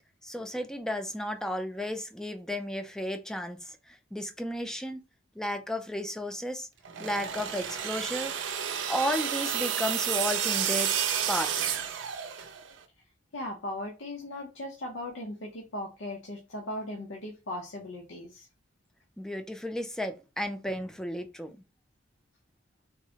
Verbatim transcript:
Society does not always give them a fair chance. Discrimination, lack of resources, lack of exposure, all these becomes walls in their path. Yeah, poverty is not just about empty pockets, it's about empty possibilities. Beautifully said and painfully true.